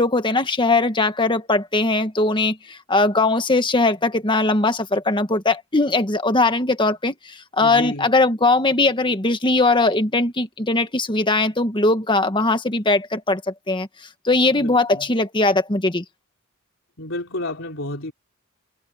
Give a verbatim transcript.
लोग होते हैं ना शहर जाकर पढ़ते हैं तो उन्हें अ, गाँव से शहर तक इतना लंबा सफ़र करना पड़ता है। एग्ज़ उदाहरण के तौर पे अ, जी। अगर गाँव में भी अगर बिजली और इंटरनेट की इंटरनेट की सुविधाएँ तो लोग ग वहाँ से भी बैठकर पढ़ सकते हैं। तो ये भी बहुत बिल्कुल। अच्छी लगती है आदत मुझे। जी। बिल्कुल, आपने बहुत ही